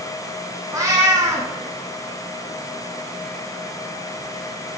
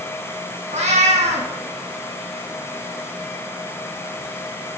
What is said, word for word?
(no speech)